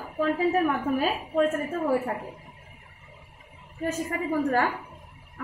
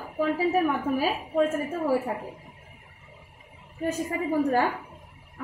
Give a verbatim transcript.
কন্টেন্টের মাধ্যমে পরিচালিত হয়ে থাকে। প্রিয় শিক্ষার্থী বন্ধুরা,